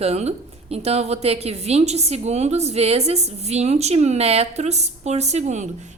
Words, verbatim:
Então, eu vou ter aqui vinte segundos vezes vinte metros por segundo.